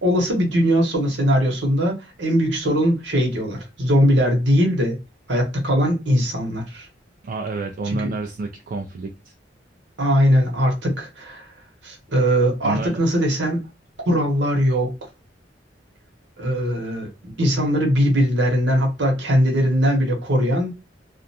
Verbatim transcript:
olası bir dünya sonu senaryosunda en büyük sorun şey diyorlar. Zombiler değil de hayatta kalan insanlar. Aa, evet, onların Çünkü arasındaki konflikt. aynen artık e, artık Onlar nasıl desem kurallar yok. E, insanları birbirlerinden hatta kendilerinden bile koruyan